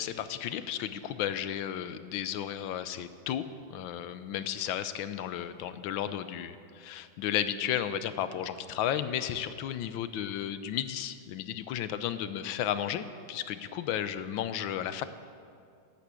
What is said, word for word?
assez particulier puisque du coup, bah, j'ai, heu, des horaires assez tôt, heu, même si ça reste quand même dans le dans de l'ordre du de l'habituel, on va dire, par rapport aux gens qui travaillent, mais c'est surtout au niveau de du midi. Le midi, du coup, je n'ai pas besoin de me faire à manger puisque du coup, bah, je mange, à la fac.